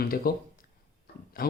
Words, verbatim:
देखो हम